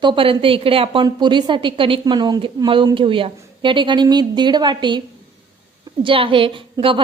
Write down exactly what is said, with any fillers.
तोपर्यंत इकडे आपण पुरीसाठी कणिक मळून मळून घेऊया। या ठिकाणी मी दीड वाटी जे आहे गव्हा